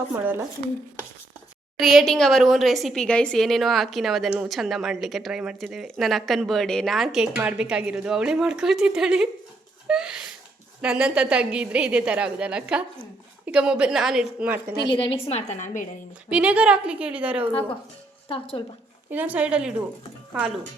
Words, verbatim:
Stop ಮಾಡೋಲ್ಲ. Creating our own recipe guys. ಏನೇನೋ ಹಾಕಿ ನಾವು ಅದನ್ನು ಚಂದ ಮಾಡಲಿಕ್ಕೆ ಟ್ರೈ ಮಾಡ್ತಿದ್ದೇವೆ. ನನ್ನ ಅಕ್ಕನ ಬರ್ಡೇ, ನಾನು ಕೇಕ್ ಮಾಡಬೇಕಾಗಿರೋದು, ಅವಳೇ ಮಾಡ್ಕೊಳ್ತಿದ್ದಾಳೆ. ನನ್ನಂತ ತಗ್ಗಿದ್ರೆ ಇದೇ ಥರ ಆಗುದಲ್ಲ ಅಕ್ಕ. ಈಗ ಮೊಬೈಲ್ ನಾನು ಇಟ್ಟು ಮಾಡ್ತೇನೆ. ಮಿಕ್ಸ್ ಮಾಡ್ತಾನೆ ಬೇಡ. ವಿನೆಗರ್ ಹಾಕ್ಲಿಕ್ಕೆ ಹೇಳಿದ್ದಾರೆ ಅವರು. ಸ್ವಲ್ಪ ಇದನ್ನು ಸೈಡಲ್ಲಿ ಇಡು. ಹಾಲು